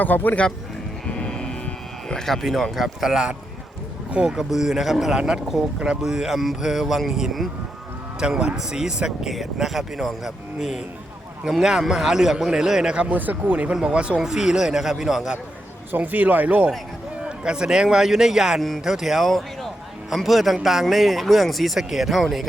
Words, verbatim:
ขอบคุณครับนะครับพี่น้องครับตลาดโคกระบือนะครับตลาดนัดโคกระบืออำเภอวังหินจังหวัดศรีสะเกษนะครับพี่น้องครับนี่งามๆมาหาเลือกเบิ่งได้เลยนะครับเมื่อสักครู่นี้เพิ่นบอกว่าส่งฟรีเลยนะครับพี่น้องครับส่งฟรีร้อยโลก็แสดงว่าอยู่ในย่านแถวๆอำเภอต่างๆในเมืองศรีสะเกษเฮานี่